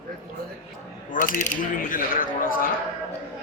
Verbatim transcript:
थोड़ा सा ये टूल भी मुझे लग रहा है थोड़ा सा